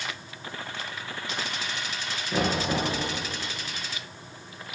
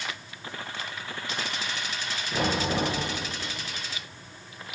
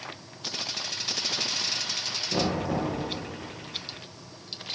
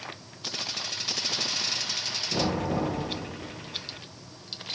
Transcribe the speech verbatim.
(no speech)